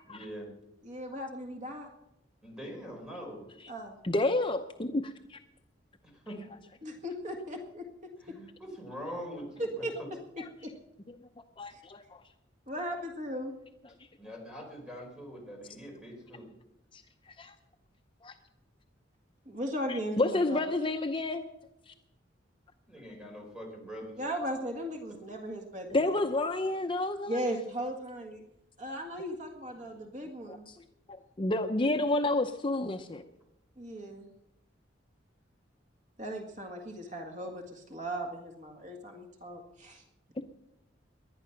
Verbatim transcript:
Yeah. Yeah, what happened if he died? Damn, no. Uh, Damn. What's wrong with you? What happened to him? Yeah, I just got into it with that. He a bitch too. What's your game? What's his brother's name again? Nigga ain't got no fucking brothers. Yeah, I was about to say, them niggas was never his brothers. They was lying, though? Yes, the whole time. Uh, I know you talking about the, the big one. The, yeah, the one that was cool and shit. Yeah. That nigga sound like he just had a whole bunch of slob in his mouth every time he talked.